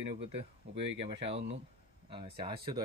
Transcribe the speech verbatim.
ഇതിനൊപ്പത്ത് ഉപയോഗിക്കാം. പക്ഷെ അതൊന്നും ശാശ്വത